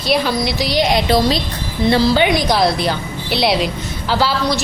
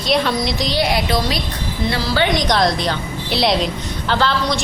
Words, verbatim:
कि हमने तो ये एटॉमिक नंबर निकाल दिया इलेवन। अब आप मुझे